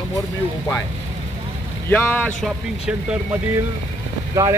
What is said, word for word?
समोर मी उभा आहे. या शॉपिंग सेंटर मधील गाड्या